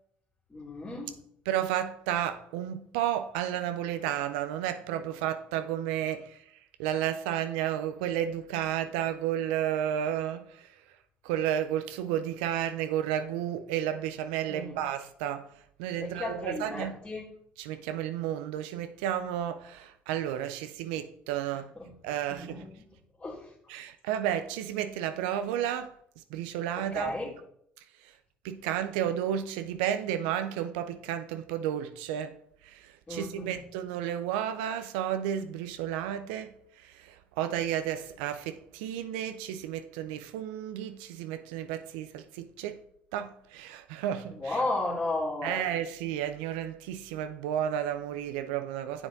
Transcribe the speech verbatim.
Mm. Però fatta un po' alla napoletana, non è proprio fatta come la lasagna, quella educata col, col, col sugo di carne, col ragù e la besciamella e Mm. basta. Noi E dentro che la altro gli lasagna metti? ci mettiamo il mondo, ci mettiamo... Allora, ci si mettono... eh, eh, vabbè, ci si mette la provola Ok. sbriciolata, piccante o dolce, dipende, ma anche un po' piccante, un po' dolce. Ci si Mm. mettono le uova sode sbriciolate o tagliate a, s- a fettine, ci si mettono i funghi, ci si mettono i pezzi di salsiccetta. Buono! Eh sì, è ignorantissima, è buona da morire, proprio una cosa